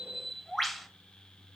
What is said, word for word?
(no speech)